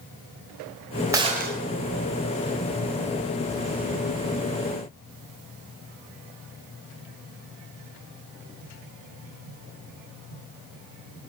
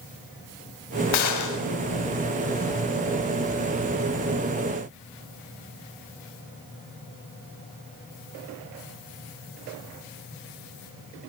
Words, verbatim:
(no speech)